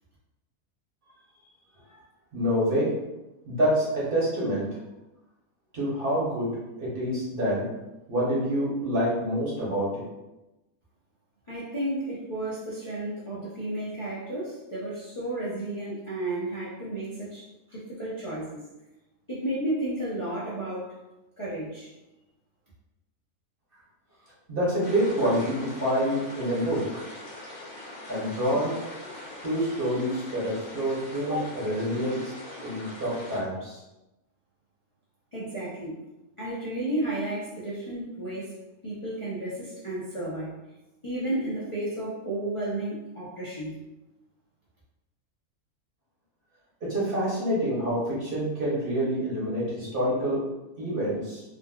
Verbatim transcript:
No way. That's a testament to how good it is then. What did you like most about it? I think it was the strength of the female characters. They were so resilient and had to make such difficult choices. It made me think a lot about courage. That's a great quality to find in a book. I'm drawn to stories that explore human resilience in tough times. Exactly. And it really highlights the different ways people can resist and survive, even in the face of overwhelming oppression. It's a fascinating how fiction can really illuminate historical events